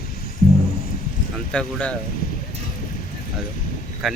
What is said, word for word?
అంతా కూడా అది